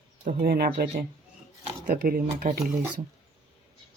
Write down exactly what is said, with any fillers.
તો હવે એને આપણે તપેલીમાં કાઢી લઈશું.